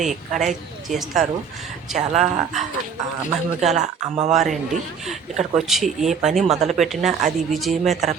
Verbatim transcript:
ఇక్కడే చేస్తారు. చాలా మహిమగల అమ్మవారండి. ఇక్కడికి వచ్చి ఏ పని మొదలుపెట్టినా అది విజయమే తర